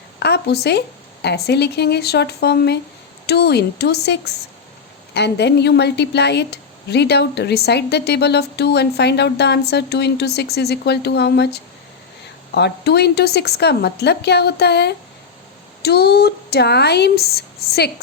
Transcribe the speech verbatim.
आप उसे ऐसे लिखेंगे शॉर्ट फॉर्म में, two into six and then you multiply it. Read out, recite the table of two and find out the answer. two into six is equal to how much? और two into six का मतलब क्या होता है? two times six.